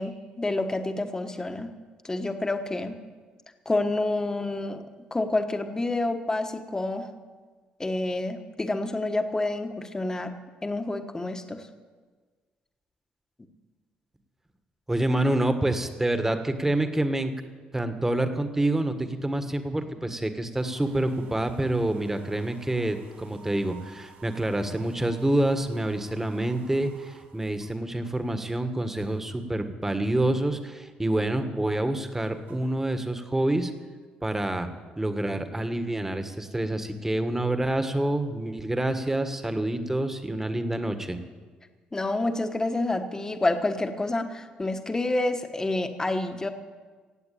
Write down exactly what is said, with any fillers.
de lo que a ti te funciona. Entonces yo creo que con, un, con cualquier video básico, eh, digamos, uno ya puede incursionar en un hobby como estos. Oye, Manu, no, pues de verdad que créeme que me encantó hablar contigo, no te quito más tiempo porque pues sé que estás súper ocupada, pero mira, créeme que, como te digo, me aclaraste muchas dudas, me abriste la mente, me diste mucha información, consejos súper valiosos y bueno, voy a buscar uno de esos hobbies para lograr alivianar este estrés. Así que un abrazo, mil gracias, saluditos y una linda noche. No, muchas gracias a ti. Igual cualquier cosa me escribes, eh, ahí yo